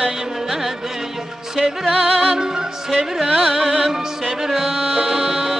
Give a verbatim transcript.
Sevirəm, sevirəm, sevirəm.